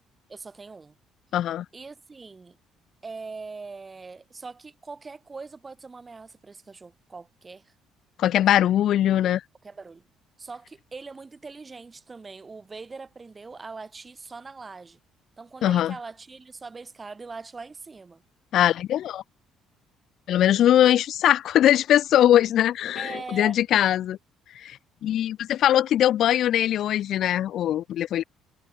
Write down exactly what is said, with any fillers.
Eu só tenho um. Aham. E assim, é... só que qualquer coisa pode ser uma ameaça pra esse cachorro. Qualquer Qualquer coisa. barulho, né? Qualquer barulho. Só que ele é muito inteligente também. O Vader aprendeu a latir só na laje. Então, quando ele Aham. quer latir, ele sobe a escada e late lá em cima. Ah, legal. Pelo menos não enche o saco das pessoas, né? Dentro É, de casa. E você falou que deu banho nele hoje, né? Ou levou ele.